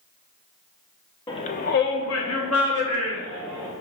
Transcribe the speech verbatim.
Over humanity.